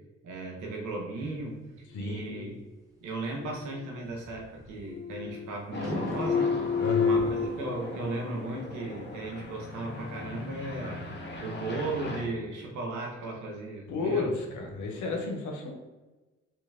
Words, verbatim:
eh, T V Globinho, Sim. e eu lembro bastante também dessa época que, que a gente ficava com muita voz, né? Uma Aham. coisa que eu, que eu lembro muito, que, que a gente gostava pra caramba, era o bolo de chocolate que ela fazia. Comia. Puts, cara, esse era sensacional.